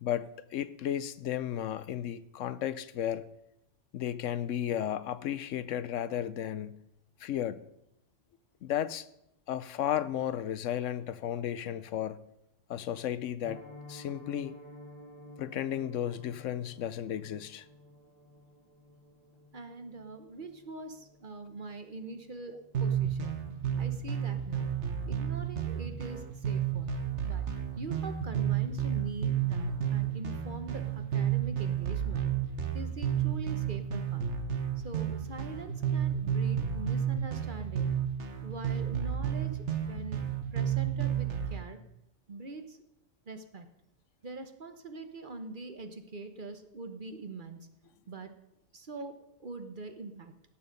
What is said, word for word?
but it places them uh, in the context where they can be uh, appreciated rather than feared. That's a far more resilient foundation for a society that simply pretending those difference doesn't exist. And uh, which was uh, my initial position. I see that now. Ignoring it is safer, but you have convinced me that an informed academic engagement is the truly safer path. So, silence can breed misunderstanding, while knowledge, when presented with care, breeds respect. The responsibility on the educators would be immense, but so would the impact.